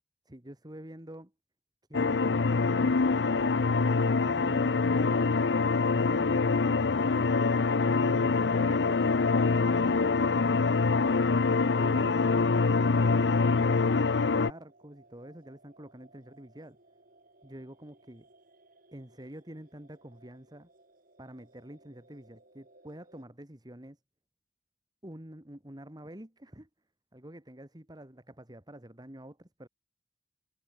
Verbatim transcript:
Sí, yo estuve viendo que... arcos y todo eso ya le están colocando inteligencia artificial. Yo digo como que, ¿en serio tienen tanta confianza para meterle inteligencia artificial que pueda tomar decisiones un, un, un arma bélica? Algo que tenga así para la capacidad para hacer daño a otras personas.